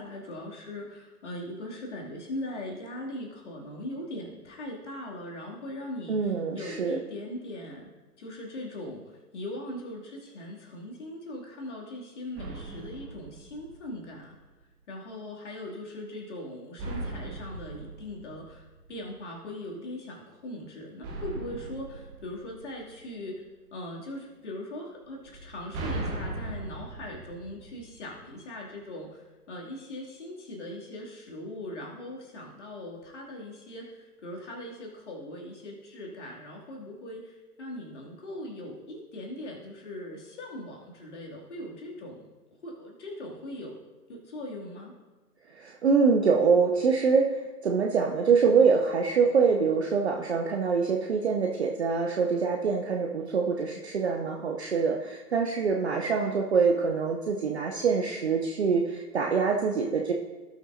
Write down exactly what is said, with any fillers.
还主要是，呃，一个是感觉现在压力可能有点太大了，然后会让你嗯，有一是。点点就是这种遗忘，就是之前曾经就看到这些美食的一种兴奋感。然后还有就是这种身材上的一定的变化会有点想控制，那会不会说，比如说再去呃，就是比如说，呃，尝试一下在脑海中去想一下这种，呃，一些新奇的一些食物，然后想到它的一些比如它的一些口味、一些质感，然后会不会让你能够有一点点就是向往之类的，会有这种会这种会有有作用吗？嗯，有。其实怎么讲呢，就是我也还是会比如说网上看到一些推荐的帖子啊，说这家店看着不错，或者是吃的还蛮好吃的。但是马上就会可能自己拿现实去打压自己的这